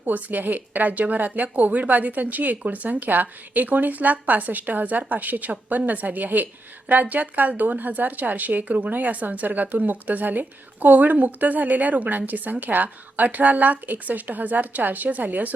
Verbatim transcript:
पोहोचली आहे. राज्यभरातल्या कोविड बाधितांची एकूण संख्या एकोणीस लाख पासष्ट हजार पाचशे छप्पन्न झाली आहे. राज्यात काल दोन हजार चारशे एक रुग्ण या संसर्गातून मुक्त झाले. कोविड मुक्त झालेल्या रुग्णांची संख्या अठरा लाख एकसष्ट हजार चारशे झाली असून